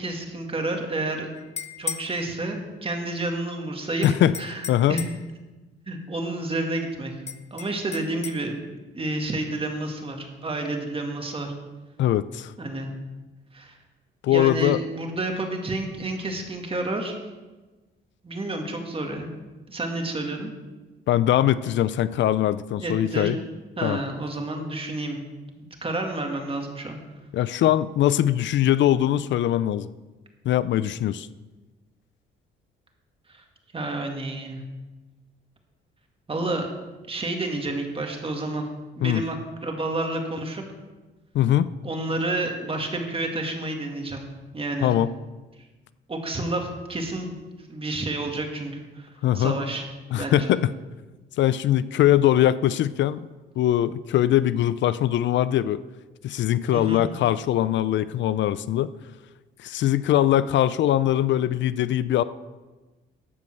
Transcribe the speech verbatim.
keskin karar. Eğer çok şeyse kendi canını umursayıp onun üzerine gitmek. Ama işte dediğim gibi e, şey dilemması var. Aile dilemması var. Evet. Hani Bu arada yani burada yapabileceğin en keskin karar bilmiyorum, çok zor yani. Sen ne söyledin? ben devam ettireceğim sen karar verdikten sonra hikayeyi. Ettir. Tamam. Ha, o zaman düşüneyim. Karar mı vermem lazım şu an? Ya şu an nasıl bir düşüncede olduğunu söylemen lazım. Ne yapmayı düşünüyorsun? Yani valla şey deneyeceğim ilk başta o zaman. Hı. Benim akrabalarla konuşup Hı hı. onları başka bir köye taşımayı deneyeceğim. Yani Tamam. o kısımda kesin bir şey olacak çünkü. Hı hı. Savaş bence. Sen şimdi köye doğru yaklaşırken bu köyde bir gruplaşma durumu var diye böyle. İşte sizin Hı hı. krallığa karşı olanlarla yakın olanlar arasında. Sizin krallığa karşı olanların böyle bir lideri gibi bir